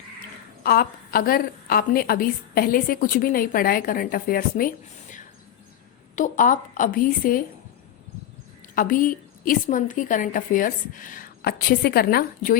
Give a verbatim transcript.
आप अगर आपने अभी पहले से कुछ भी नहीं पढ़ा है करंट अफेयर्स में, तो आप अभी से अभी इस मंथ की करंट अफेयर्स अच्छे से करना। जो